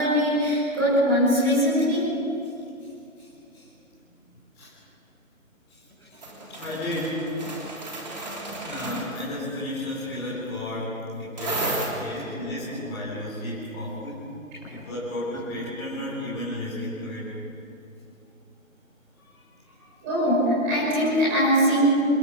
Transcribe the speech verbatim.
Any good ones recently? I did. Uh, I just finished a thriller called The Case List by Lucy Falkman. It was about a Westerner even listening to it. Oh, I think I've seen